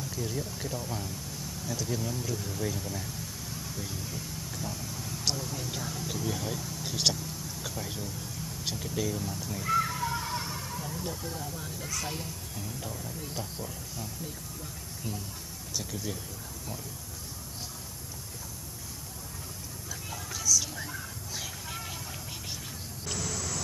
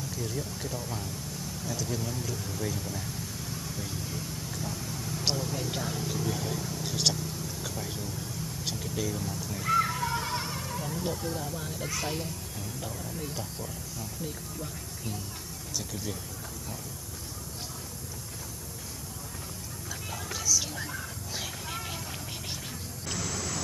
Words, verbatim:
kia riết cái đó mà em tự nhiên nhóm rửa về như thế này về cái đó cái việc ấy thì chặt cái bài rồi trong cái đề mà thằng này độ cái đá ba này đánh say không đó là tạt vào này trong cái việc mọi